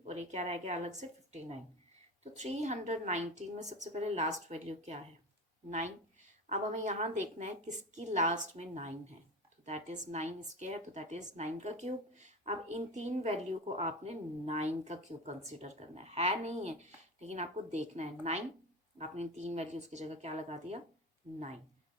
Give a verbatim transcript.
और ये क्या रह गया अलग से फिफ्टी नाइन। तो थ्री हंड्रेड नाइनटीन में सबसे पहले लास्ट वैल्यू क्या है नाइन। अब हमें यहाँ देखना है किसकी लास्ट में नाइन है, तो दैट इज़ नाइन इसके है, तो दैट इज़ नाइन का क्यूब। अब इन तीन वैल्यू को आपने नाइन का क्यूब कंसिडर करना है, है नहीं है लेकिन आपको देखना है नाइन। आपने इन तीन वैल्यूज़ की जगह क्या लगा दिया नाइन,